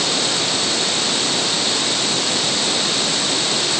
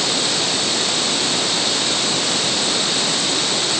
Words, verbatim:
(no speech)